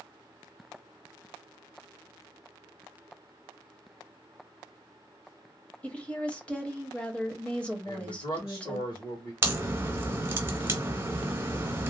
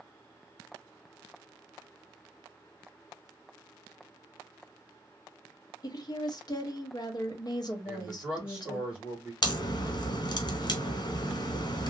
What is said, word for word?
You could hear a steady, rather nasal Yeah, the voice through its own. drugstores will be